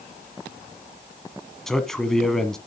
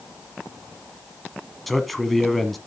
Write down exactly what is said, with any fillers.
Such were the events